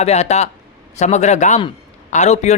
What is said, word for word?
આવ્યા હતા. સમગ્ર ગામ આરોપીઓ